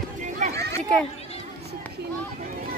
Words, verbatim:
ठीक है।